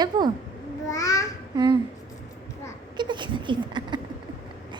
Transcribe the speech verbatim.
చెప్పు కింద కింద కింద